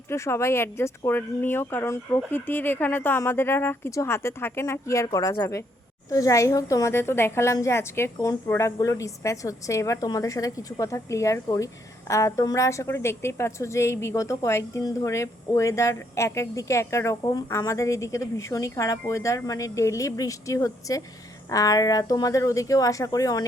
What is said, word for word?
একটু সবাই অ্যাডজাস্ট করে নিও, কারণ প্রকৃতির এখানে তো আমাদের আর কিছু হাতে থাকে না, কি আর করা যাবে। তো যাই হোক, তোমাদের তো দেখালাম যে আজকে কোন প্রোডাক্টগুলো ডিসপ্যাচ হচ্ছে। এবার তোমাদের সাথে কিছু কথা ক্লিয়ার করি। তোমরা আশা করি দেখতেই পাচ্ছ যে এই বিগত কয়েকদিন ধরে ওয়েদার এক এক দিকে এক এক রকম। আমাদের এদিকে তো ভীষণই খারাপ ওয়েদার, মানে ডেইলি বৃষ্টি হচ্ছে, আর তোমাদের ওদিকেও আশা করি অনেক